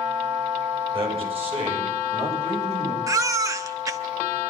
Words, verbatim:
That is to say, not greatly more.